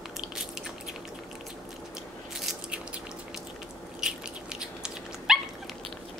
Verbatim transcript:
(no speech)